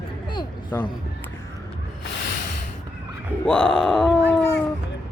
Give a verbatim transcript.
Tamam. Wow.